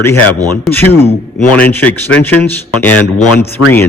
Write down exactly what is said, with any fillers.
already have one, two one-inch extensions, and one three-inch